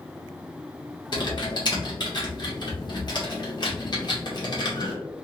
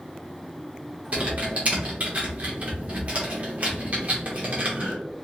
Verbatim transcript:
(no speech)